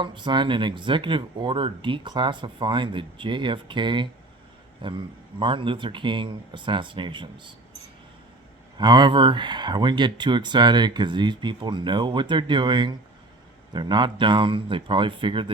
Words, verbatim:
Trump signed an executive order declassifying the J F K and Martin Luther King assassinations. However, I wouldn't get too excited because these people know what they're doing. They're not dumb. They probably figured the